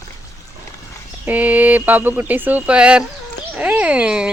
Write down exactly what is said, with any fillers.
ஏ பாப்பு குட்டி சூப்பர்.